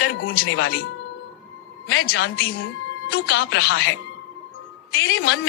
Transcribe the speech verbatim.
तर गूंजने वाली। मैं जानती हूँ तू कांप रहा है, तेरे मन में